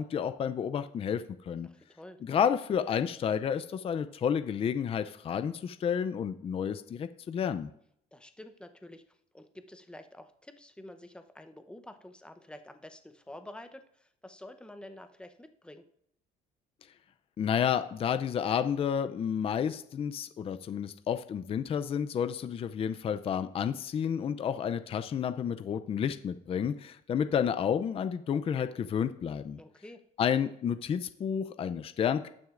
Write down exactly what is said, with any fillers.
dir auch beim Beobachten helfen können. Ach, wie toll. Gerade für Einsteiger ist das eine tolle Gelegenheit, Fragen zu stellen und Neues direkt zu lernen. Das stimmt natürlich. Und gibt es vielleicht auch Tipps, wie man sich auf einen Beobachtungsabend vielleicht am besten vorbereitet? Was sollte man denn da vielleicht mitbringen? Naja, da diese Abende meistens oder zumindest oft im Winter sind, solltest du dich auf jeden Fall warm anziehen und auch eine Taschenlampe mit rotem Licht mitbringen, damit deine Augen an die Dunkelheit gewöhnt bleiben. Okay. Ein Notizbuch, eine Sternkarte